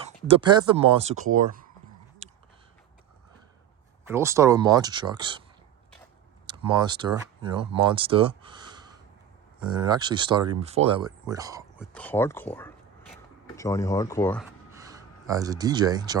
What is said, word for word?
The path of Monster Core, it all started with monster trucks. Monster, you know, monster. And it actually started even before that with, with, with hardcore. Johnny Hardcore as a D J.